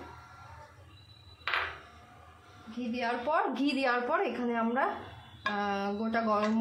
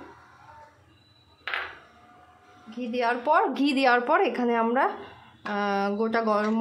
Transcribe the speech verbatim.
ঘি দেওয়ার পর ঘি দেওয়ার পর এখানে আমরা গোটা গরম